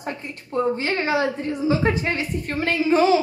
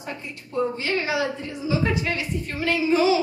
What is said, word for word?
Só que, tipo, eu vi aquela atriz, nunca tinha visto em filme nenhum.